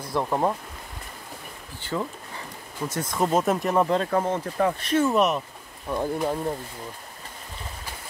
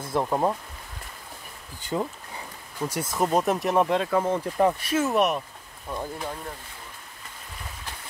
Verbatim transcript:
Zaltama. Pičo. On si s chobotem tě nabere, kamo, on tě tak šiva. A ani, ani nevíš, vole.